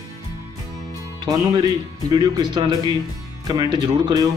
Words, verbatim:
ਤੁਹਾਨੂੰ ਮੇਰੀ ਵੀਡੀਓ ਕਿਸ ਤਰ੍ਹਾਂ ਲੱਗੀ ਕਮੈਂਟ ਜ਼ਰੂਰ ਕਰਿਓ।